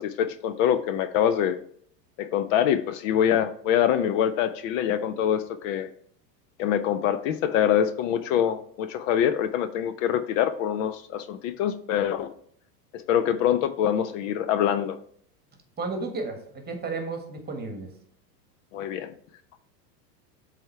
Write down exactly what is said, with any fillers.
satisfecho con todo lo que me acabas de, de contar y pues sí, voy a, voy a darme mi vuelta a Chile ya con todo esto que, que me compartiste. Te agradezco mucho, mucho, Javier. Ahorita me tengo que retirar por unos asuntitos, pero espero que pronto podamos seguir hablando. Cuando tú quieras, aquí estaremos disponibles. Muy bien.